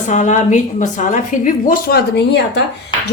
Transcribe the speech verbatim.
मसाला मिर्च मसाला फिर भी वो स्वाद नहीं आता।